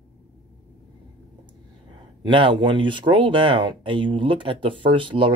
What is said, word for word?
Now, when you scroll down and you look at the first